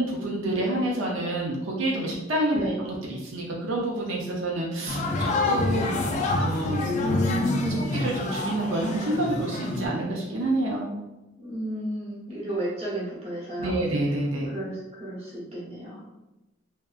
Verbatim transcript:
부분들에 한해서는 거기에도 뭐 식당이나 이런 것들이 있으니까 그런 부분에 있어서는 쪼끔 어 소비를 좀 줄이는 걸 한번 생각해 볼 수 있지 않을까 싶긴 하네요. 음 유료 외적인 부분에서요? 네네네네. 그럴 수 그럴 수 있겠네요.